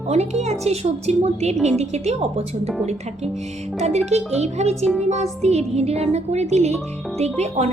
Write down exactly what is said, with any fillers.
অনেকেই আছে সবজির মধ্যে ভেন্ডি খেতে অপছন্দ করে থাকে, তাদেরকে এইভাবে চিংড়ি মাছ দিয়ে ভেন্ডি রান্না করে দিলে দেখবে